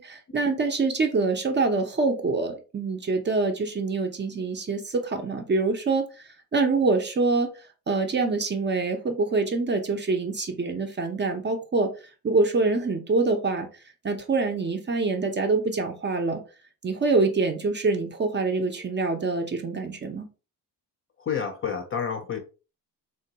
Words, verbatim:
那但是这个收到的后果，你觉得就是你有进行一些思考吗？比如说，那如果说，呃，这样的行为会不会真的就是引起别人的反感？包括如果说人很多的话，那突然你一发言，大家都不讲话了，你会有一点就是你破坏了这个群聊的这种感觉吗？会啊会啊，当然会。